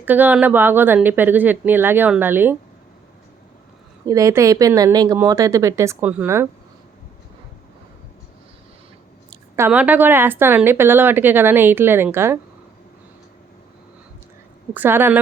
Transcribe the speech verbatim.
చిక్కగా ఉన్న బాగోదండి పెరుగు చట్నీ, ఇలాగే ఉండాలి. ఇదైతే అయిపోయిందండి, ఇంకా మూత అయితే పెట్టేసుకుంటున్నా. టమాటా కూడా వేస్తానండి, పిల్లల వాటికే కదా వేయట్లేదు. ఇంకా ఒకసారి అన్నం